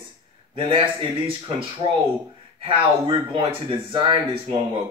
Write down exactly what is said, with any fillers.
then that's at least control how we're going to design this one well.